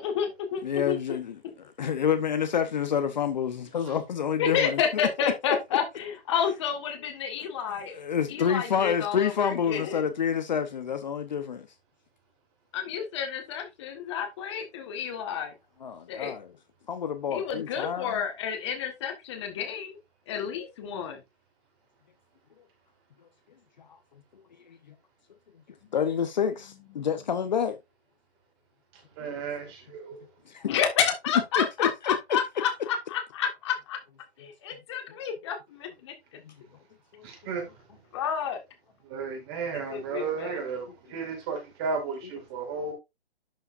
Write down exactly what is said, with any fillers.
Yeah, it would have been interception instead of fumbles. That's the only difference. Oh, so it would have been the Eli. It's Eli three fun, It's three fumbles instead of three interceptions. That's the only difference. I'm used to interceptions. I played through Eli. Oh, God. Fumble the ball. He was good times. For an interception a game. At least one. thirty to six. Jets coming back. It took me a minute. Fuck. Hey, damn, bro. I gotta hear this fucking Cowboy shit for a whole